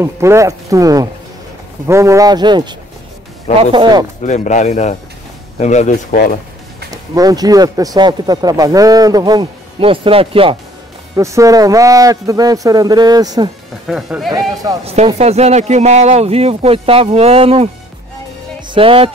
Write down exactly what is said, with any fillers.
Completo. Vamos lá, gente. Pra Rafael, vocês lembrarem da, lembrar da escola. Bom dia, pessoal que tá trabalhando. Vamos mostrar aqui, ó. Professor Omar, tudo bem, professora Andressa? Estamos fazendo aqui uma aula ao vivo com o oitavo ano. Sete.